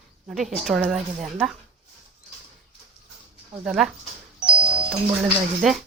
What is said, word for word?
ನೋಡಿ ಎಷ್ಟು ಒಳ್ಳೆಯದಾಗಿದೆ ಅಂತ, ಹೌದಲ್ಲ ತುಂಬ ಒಳ್ಳೆಯದಾಗಿದೆ.